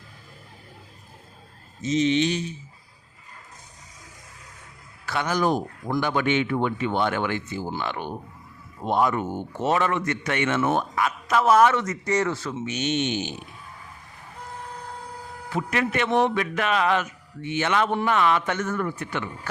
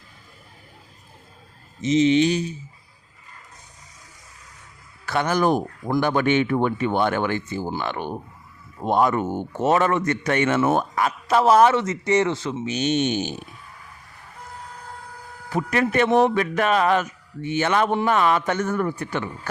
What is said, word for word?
ఈ కథలో ఉండబడేటువంటి వారెవరైతే ఉన్నారో వారు కోడలు దిట్టైనను అత్తవారు దిట్టేరు సుమ్మి. పుట్టింటేమో బిడ్డ ఎలా ఉన్నా తల్లిదండ్రులు తిట్టరు.